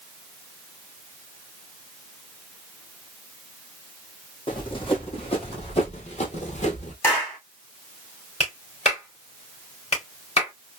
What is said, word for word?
(no speech)